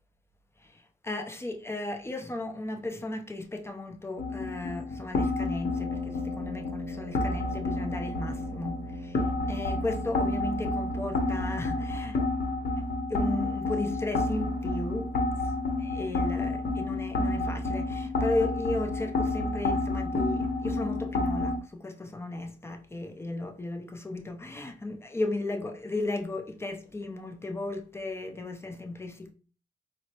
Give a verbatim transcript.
Ehm, sì, ehm, io sono una persona che rispetta molto, ehm, insomma le scadenze, perché secondo me quando ci sono le scadenze bisogna dare il massimo. E questo ovviamente comporta un un po' di stress in più e il e non è non è facile. Però io io cerco sempre insomma di io sono molto pignola, su questo sono onesta e glielo glielo dico subito. Mhmm, io mi rileggo rileggo i testi molte volte, devo essere sempre sicura